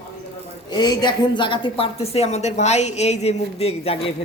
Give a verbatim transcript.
এই দেখেন জাগাতে পারতেছে আমাদের ভাই, এই যে মুখ দিয়ে জাগিয়ে